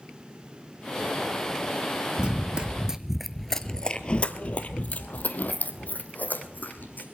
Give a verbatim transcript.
(no speech)